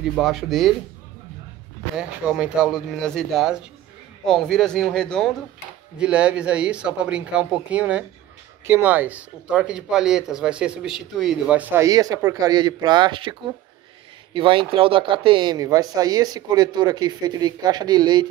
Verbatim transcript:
debaixo dele, né? Deixa eu aumentar a luminosidade. Ó, um virazinho redondo, de leves aí, só para brincar um pouquinho, né? O que mais? O torque de palhetas vai ser substituído. Vai sair essa porcaria de plástico e vai entrar o da K T M. Vai sair esse coletor aqui feito de caixa de leite